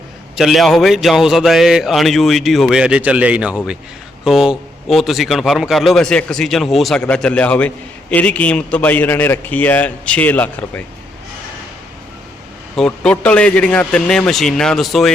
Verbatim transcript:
ਚੱਲਿਆ ਹੋਵੇ ਜਾਂ ਹੋ ਸਕਦਾ ਇਹ ਅਨਯੂਜ਼ਡ ਹੀ ਹੋਵੇ, ਅਜੇ ਚੱਲਿਆ ਹੀ ਨਾ ਹੋਵੇ। ਸੋ ਉਹ ਤੁਸੀਂ ਕਨਫਰਮ ਕਰ ਲਓ। ਵੈਸੇ ਇੱਕ ਸੀਜ਼ਨ ਹੋ ਸਕਦਾ ਚੱਲਿਆ ਹੋਵੇ। ਇਹਦੀ ਕੀਮਤ ਬਾਈ ਹੋਰਾਂ ਨੇ ਰੱਖੀ ਹੈ ਛੇ ਲੱਖ ਰੁਪਏ। ਸੋ ਟੋਟਲ ਇਹ ਜਿਹੜੀਆਂ ਤਿੰਨੇ ਮਸ਼ੀਨਾਂ ਦੱਸੋ